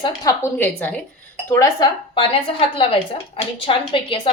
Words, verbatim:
थापून घ्यायचा आहे. थोडासा पाण्याचा हात लावायचा आणि छानपैकी असा